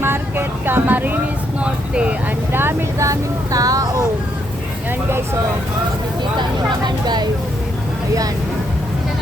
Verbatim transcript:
Market Camarines Norte. Ang dami-daming tao. Yan guys, oh. Makikita nyo naman guys. Ayan.